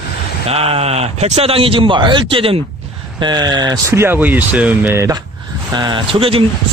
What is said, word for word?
아, 백사장이 지금 멀게 좀 에, 수리하고 있습니다. 아, 저게 지금